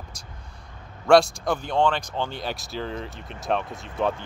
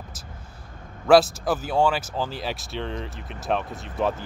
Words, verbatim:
Rest of the Onyx on the exterior, you can tell because you've got the